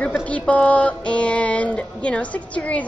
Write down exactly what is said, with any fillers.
group of people, and you know, six degrees